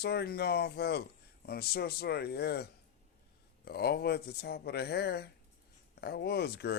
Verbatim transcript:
story can go on forever. On a short story, yeah. The oval at the top of the hair, that was great.